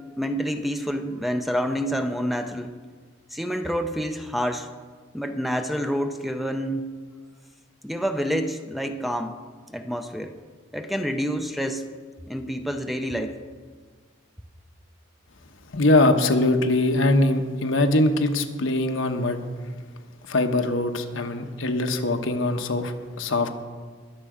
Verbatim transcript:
mentally peaceful when surroundings are more natural. Cement road feels harsh, but natural roads given give a village like calm atmosphere that can reduce stress in people's daily life. Yeah, absolutely. And im- imagine kids playing on mud, fiber roads. I mean, elders walking on soft, soft